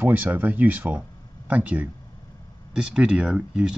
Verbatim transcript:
VoiceOver useful. Thank you. This video used